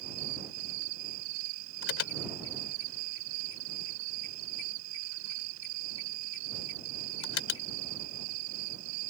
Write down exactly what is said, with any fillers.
(no speech)